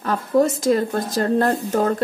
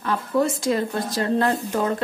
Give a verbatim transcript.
आपको स्टेयर पर चढ़ना दौड़